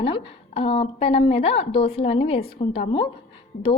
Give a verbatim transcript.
మనం పెనం మీద దోశలు అన్నీ వేసుకుంటాము. దో